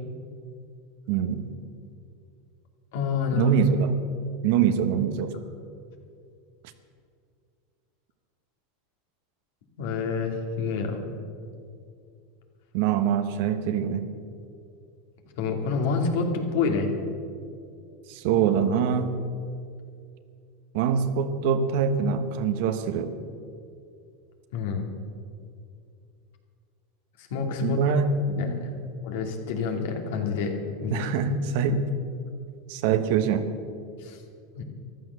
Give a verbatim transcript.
嗯，ああ、なるほど。脳みそだ。脳みそ、脳みそ。えー、すげえな。まあまあ、知られてるよね。しかも、このワンスポットっぽいね。そうだな。ワンスポットタイプな感じはする。うん。スモークスポットみたいなね。俺は知ってるよみたいな感じで。最最強じゃん。